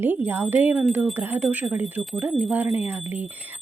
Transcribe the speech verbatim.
ಯಾವುದೇ ಒಂದು ಗ್ರಹ ದೋಷಗಳಿದ್ರೂ ಕೂಡ ನಿವಾರಣೆಯಾಗಲಿ,